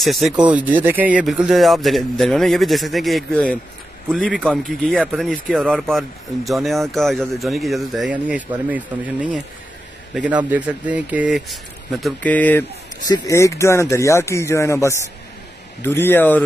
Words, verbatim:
हिस्से को ये देखें, ये बिल्कुल जो आप दरिया में ये भी देख सकते हैं कि एक पुली भी काम की गई है। पता नहीं इसके और पार जाने का इजाजत जाने की इजाजत है या नहीं है, इस बारे में इंफॉर्मेशन नहीं है। लेकिन आप देख सकते हैं कि मतलब कि सिर्फ एक जो है ना दरिया की जो है ना बस दूरी है और